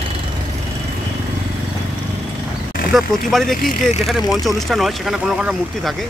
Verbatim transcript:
আমরা প্রতিবারই দেখি যে যেখানে মঞ্চ অনুষ্ঠান হয় সেখানে কোনো কোনো মূর্তি থাকে,